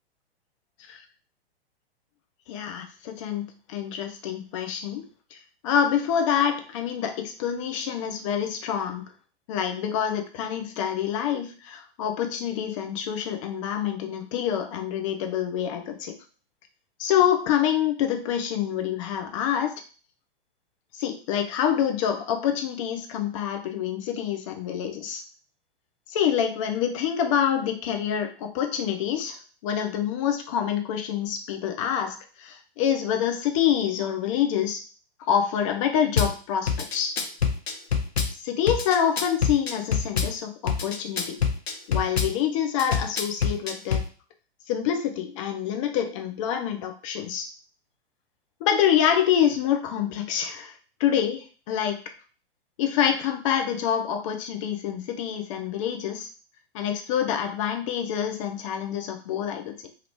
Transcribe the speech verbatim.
Yeah, such an interesting question. Uh, before that, I mean, the explanation is very strong, like because it connects daily life, opportunities, and social environment in a clear and relatable way, I could say. So, coming to the question what you have asked, see, like how do job opportunities compare between cities and villages? See, like when we think about the career opportunities, one of the most common questions people ask is whether cities or villages offer a better job prospects. Cities are often seen as the centers of opportunity, while villages are associated with their simplicity and limited employment options. But the reality is more complex. Today, like if I compare the job opportunities in cities and villages and explore the advantages and challenges of both, I would say.